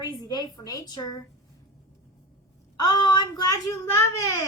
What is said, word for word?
Crazy day for nature. Oh, I'm glad you love it.